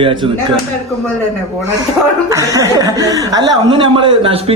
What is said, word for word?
അല്ല ഒന്നും നമ്മള് നശിപ്പിക്കും.